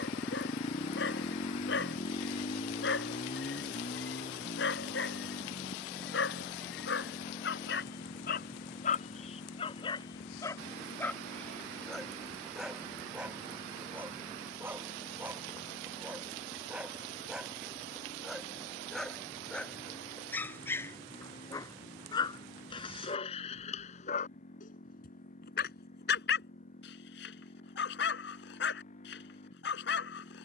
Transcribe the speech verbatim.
(no speech)